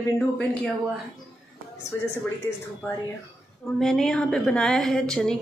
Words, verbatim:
Window open किया हुआ है, इस वजह से बड़ी तेज़ धूप आ रही है। मैंने यहाँ पे बनाया है चने